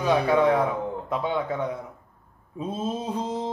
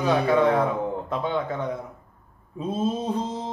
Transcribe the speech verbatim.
La cara de Aaron. Tapa la cara de Aaron. Uh-huh.